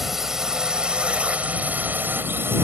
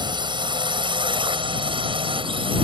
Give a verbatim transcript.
(no speech)